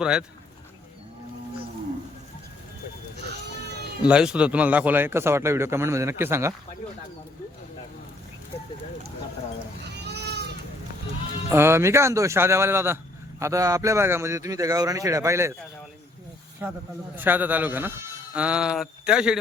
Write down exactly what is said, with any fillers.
आहेत लाईव्ह सुद्धा तुम्हाला दाखवला आहे. कसा वाटला व्हिडिओ कमेंटमध्ये नक्की सांगा. मी काय म्हणतो शहाद्यावाले दादा, आता आपल्या भागामध्ये तुम्ही त्या गावरानी शेळ्या पाहिल्या आहेत शहादा तालुका ना, त्या शेळी